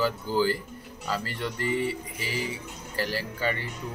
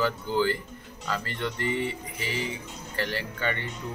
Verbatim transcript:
গৈ আমি যদি সেই কেলেংকাৰীটো